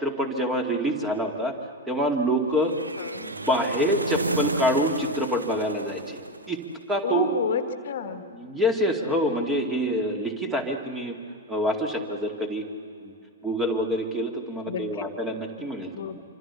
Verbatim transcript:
चित्रपट जेव्हा रिलीज झाला होता, तेव्हा लोकं बाहेर चप्पल काढून चित्रपट बघायला जायचे. इतका तो ओह! अच्छा. Yes, yes. हो, म्हणजे हे लिखित आहे. तुम्ही वाचू शकता जर कधी Google वगैरे केलं तर तुम्हाला ते नक्की. वाचायला नक्की मिळेल हो. तुम्हाला.